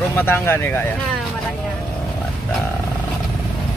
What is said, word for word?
Rumah tangga nih Kak ya? Nah, rumah tangga. Mantap.